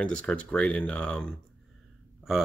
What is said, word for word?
This card's great in um,